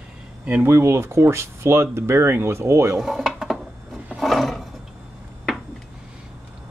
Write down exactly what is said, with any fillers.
And we will of course flood the bearing with oil.